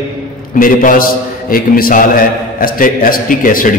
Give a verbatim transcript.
मेरे पास एक मिसाल है एस्टिक एसिड